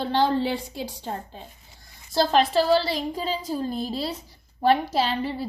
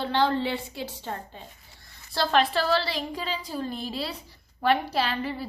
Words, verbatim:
Now let's get started. So first of all, the ingredients you will need is one candle with